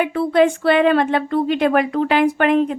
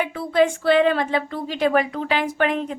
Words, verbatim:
to का square है मतलब टू की टेबल टू टाइम्स पढ़ेंगे